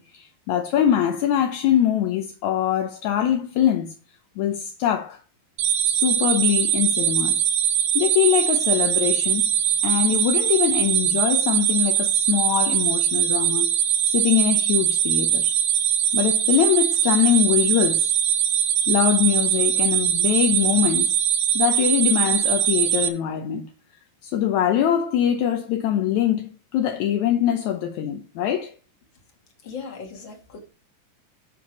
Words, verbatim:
That's why massive action movies or starlit films will stuck superbly in cinemas. They feel like a celebration, and you wouldn't even enjoy something like a small emotional drama sitting in a huge theater. But a film with stunning visuals, loud music, and big moments that really demands a theater environment. So the value of theaters become linked to the eventness of the film, right? Yeah, exactly.